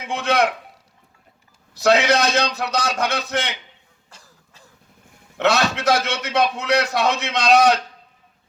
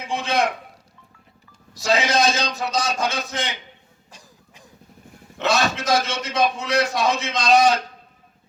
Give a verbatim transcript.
गुजर, शहीद आजम सरदार भगत सिंह, राष्ट्रपिता ज्योतिबा फूले, साहू जी महाराज,